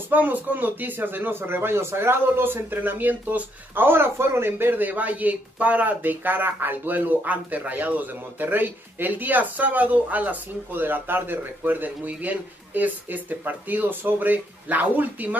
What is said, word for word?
Vamos con noticias de nuestro rebaño sagrado. Los entrenamientos ahora fueron en Verde Valle para de cara al duelo ante Rayados de Monterrey el día sábado a las cinco de la tarde. Recuerden muy bien, es este partido sobre la última